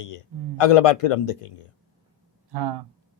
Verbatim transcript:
ये अगला बार फिर हम देखेंगे। हाँ।